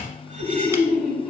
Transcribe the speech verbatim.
(no speech)